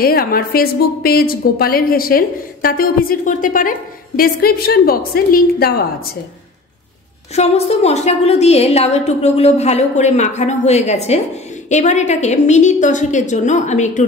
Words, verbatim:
আমার Facebook page গোপালের হেসেল, তাতেও ভিজিট করতে পারেন। ডেসক্রিপশন বক্সে লিংক দেওয়া আছে। সমস্ত মশলাগুলো দিয়ে লাউয়ের টুকরোগুলো ভালো করে মাখানো হয়ে গেছে। এবার এটাকে মিনিট দশেকের জন্য আমি একটু